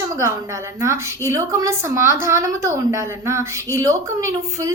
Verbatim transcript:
ఉండాలన్నా, ఈ లోకంలో సమాధానముతో ఉండాలన్నా, ఈ లోకం నేను ఫుల్